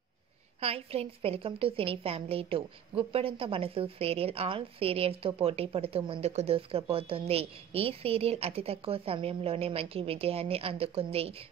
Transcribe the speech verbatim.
Hi friends, welcome to cine family two. Guppedantha మనసు serial all సీరియల్స్తో పోటీ పడుతూ ముందుకు దూసుకుపోతుంది. ఈ సీరియల్ అతి తక్కువ సమయంలోనే మంచి విజయాన్ని అందుకుంది.